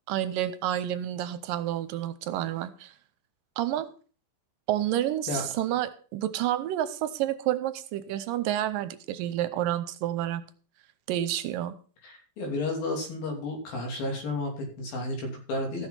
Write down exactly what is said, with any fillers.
Aile ailemin de hatalı olduğu noktalar var. Ama onların Ya sana bu tavrı aslında seni korumak istedikleri, sana değer verdikleriyle orantılı olarak değişiyor. Ya, biraz da aslında bu karşılaştırma muhabbetini sadece çocuklarla değil